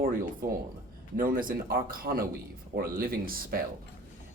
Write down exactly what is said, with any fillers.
form known as an arcana weave or a living spell.